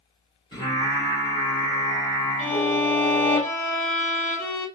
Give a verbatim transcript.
(no speech)